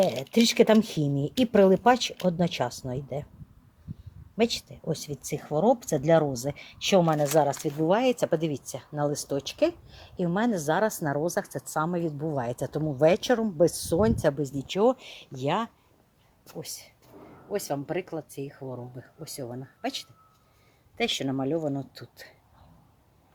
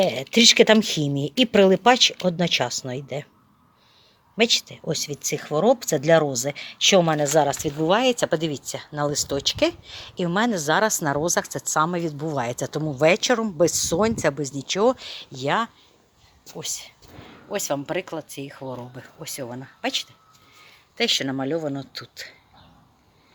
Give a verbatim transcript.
трішки там хімії. І прилипач одночасно йде. Бачите, ось від цих хвороб, це для рози. Що в мене зараз відбувається? Подивіться на листочки. І в мене зараз на розах це саме відбувається. Тому вечором, без сонця, без нічого, я... Ось, ось вам приклад цієї хвороби. Ось вона. Бачите? Те, що намальовано тут.